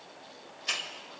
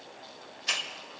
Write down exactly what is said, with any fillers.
(no speech)